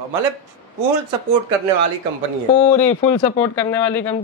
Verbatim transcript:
मतलब full support करने वाली कंपनी है, पूरी फुल सपोर्ट करने वाली कंपनी।